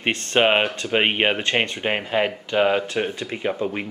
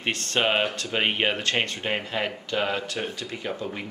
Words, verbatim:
this uh, to be uh, the chance Redan had uh, to, to pick up a win.